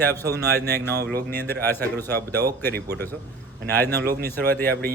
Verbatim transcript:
આપ સૌનો આજના એક નવા વ્લોગની અંદર આશા કરું છું આપ બધા ઓકે રિપોર્ટર છો અને આજના વ્લોગની શરૂઆત આપણે